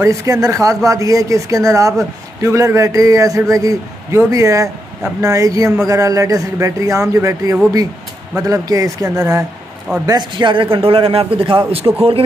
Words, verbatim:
और इसके अंदर ख़ास बात यह है कि इसके अंदर आप ट्यूबुलर बैटरी, एसिड बैटरी जो भी है अपना ए जी एम वगैरह, लेड एसिड बैटरी, आम जो बैटरी है वो भी मतलब कि इसके अंदर है। और बेस्ट चार्जर कंट्रोलर है, मैं आपको दिखा उसको खोल के